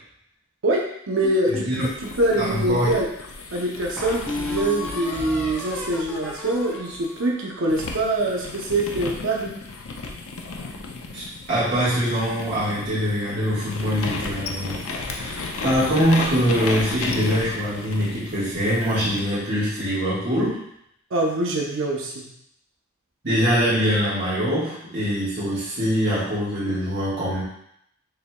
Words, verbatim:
Oui, mais tu, tu peux alimenter à des personnes qui viennent des anciennes générations, il se peut qu'ils ne connaissent pas ce que c'est que Paris. À part ceux qui ont arrêté de regarder le football. Par contre, euh, si je devais choisir une équipe préférée, moi je dirais plus Liverpool. Ah oui, j'aime bien aussi. Déjà, j'aime bien la maillot et c'est aussi à cause de joueurs comme